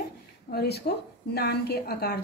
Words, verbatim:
और इसको नान के आकार